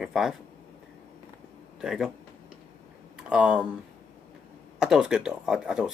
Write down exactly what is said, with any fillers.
twenty-five. There you go. Um, I thought it was good though. I, I thought it was